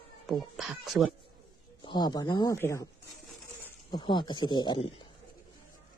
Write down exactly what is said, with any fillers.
ปลูกผักสวนพ่อบ่น้อพี่น้องพ่อก็สิเดอัน